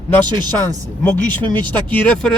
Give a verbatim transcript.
naszej szansy. Mogliśmy mieć taki referendum